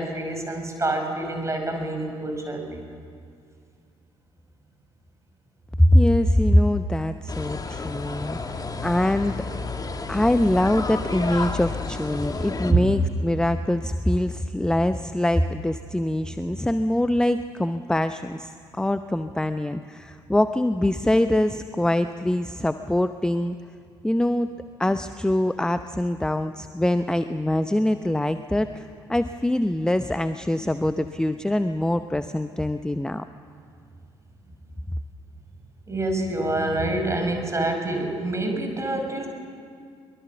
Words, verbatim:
race and start feeling like a meaningful journey. Yes, you know, that's so true. And I love that image of journey. It makes miracles feels less like destinations and more like compassions or companion, walking beside us quietly, supporting, you know, us through ups and downs. When I imagine it like that, I feel less anxious about the future and more present in the now. Yes, you are right, and exactly. Maybe the